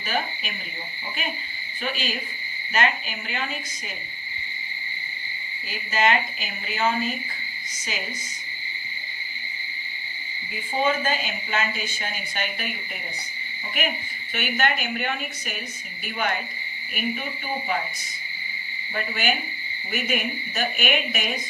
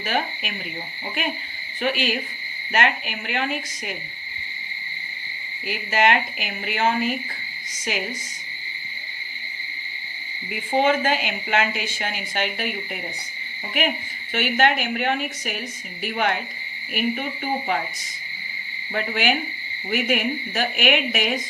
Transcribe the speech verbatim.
the embryo. Okay, so if that embryonic cell, if that embryonic cells before the implantation inside the uterus, okay, so if that embryonic cells divide into two parts, but when within the eight days